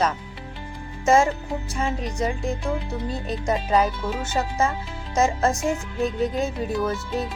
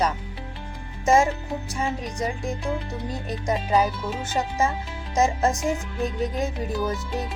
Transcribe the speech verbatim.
तर खूप छान रिझल्ट येतो. तुम्ही एकदा ट्राय करू शकता. तर असेच वेगवेगळे व्हिडिओज वेग